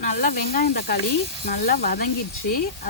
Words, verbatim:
நல்லா வெங்காயம் தக்காளி நல்லா வதங்கிடுச்சு.